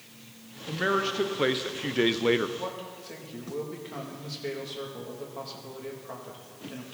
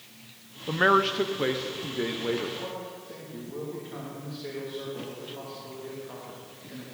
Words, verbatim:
The marriage took place a few days later.